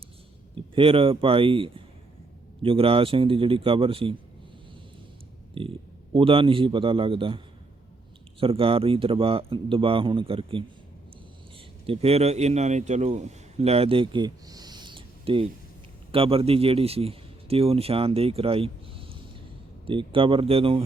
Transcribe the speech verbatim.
ਤੇ ਫਿਰ ਭਾਈ ਜੁਗਰਾਜ ਸਿੰਘ ਦੀ ਜਿਹੜੀ ਕਬਰ ਸੀ ਤੇ ਉਹਦਾ ਨਹੀਂ ਸੀ ਪਤਾ ਲੱਗਦਾ ਸਰਕਾਰੀ ਦਬਾਅ ਦਬਾਅ ਹੋਣ ਕਰਕੇ। ਤੇ ਫਿਰ ਇਹਨਾਂ ਨੇ ਚਲੋ ਲੈ ਦੇ ਕੇ ਤੇ ਕਬਰ ਦੀ ਜਿਹੜੀ ਸੀ ਤੇ ਉਹ ਨਿਸ਼ਾਨਦੇਹੀ ਕਰਾਈ। ਤੇ ਕਬਰ ਜਦੋਂ